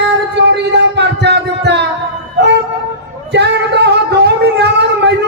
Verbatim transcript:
ਚੋਰੀ ਦਾ ਪਰਚਾ ਦਿੱਤਾ। ਚੈਨ ਦਾ ਦੋ ਮਹੀਨਿਆਂ ਬਾਅਦ ਮੈਨੂੰ